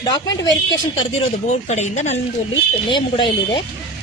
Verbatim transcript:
Document verification ಕರೆದಿರೋದು board ಕಡೆಯಿಂದ. ನಂದು list name ಕೂಡ ಇಲ್ಲಿದೆ.